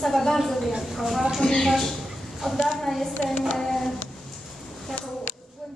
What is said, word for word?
Osoba bardzo wyjątkowa, ponieważ od dawna jestem taką